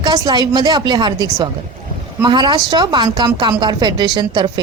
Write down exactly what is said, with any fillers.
विकास live मध्ये आपले हार्दिक स्वागत। महाराष्ट्र बांधकाम कामगार फेडरेशन तर्फे